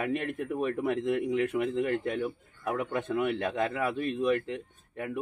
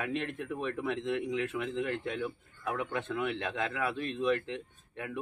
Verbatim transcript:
കണ്ണി അടിച്ചിട്ട് പോയിട്ട് മരുന്ന് ഇംഗ്ലീഷ് മരുന്ന് കഴിച്ചാലും അവിടെ പ്രശ്നമില്ല. കാരണം അതും ഇതുമായിട്ട് രണ്ടും